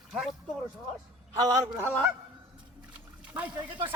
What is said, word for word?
কত বড় সাহস হালার হালা ভাই